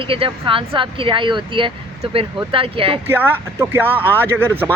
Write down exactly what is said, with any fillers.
कि जब खान साहब की रिहाई होती है तो फिर होता क्या है। तो क्या तो क्या आज अगर